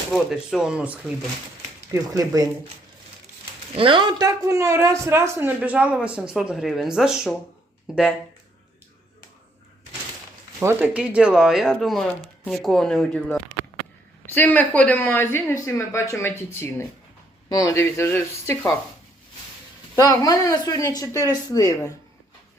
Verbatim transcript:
продаж, все одно з хлібом, пів хлібини. Ну, так воно раз-раз і набіжало вісімсот гривень. За що? Де? Ось такі діла. Я думаю, нікого не удивляю. Всі ми ходимо в магазин і всі ми бачимо ті ціни. О, дивіться, вже в стихах. Так, в мене на сьогодні чотири сливи.